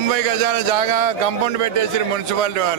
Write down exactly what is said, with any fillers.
ముంబైకి జాగా కాంపౌండ్ పెట్టేసి మున్సిపాలిటీ వాళ్ళు